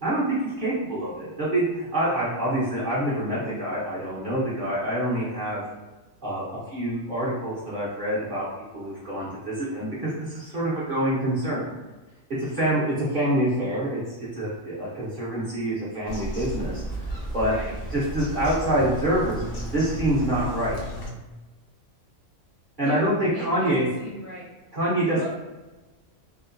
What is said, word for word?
I don't think he's capable of it. I mean, I I obviously, I've never met the guy, I don't know the guy, I only have, uh, a few articles that I've read about people who've gone to visit him, because this is sort of a going concern. It's a fam it's a family affair, it's it's a a conservancy, is a family business, but just as outside observers, this seems not right. And I don't think Kanye, Kanye doesn't,